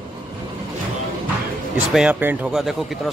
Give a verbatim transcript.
इस पे यहाँ पेंट होगा, देखो कितना